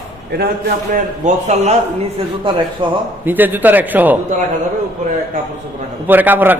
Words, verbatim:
এটা হচ্ছে আপনার বক্স আল্লাহ, নিচে জুতার এক সহ, নিচে জুতার এক সহ জুতা রাখা যাবে, উপরে কাপড় রাখা যাবে, উপরে কাপড় রাখা